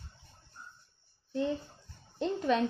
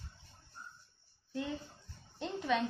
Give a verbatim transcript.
In twenty